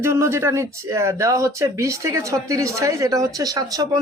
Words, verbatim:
জন্য যেটা দেওয়া হচ্ছে বিশ থেকে ছত্রিশ সাইজ, এটা হচ্ছে সাতশো